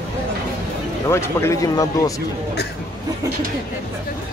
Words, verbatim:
Давайте поглядим на доски.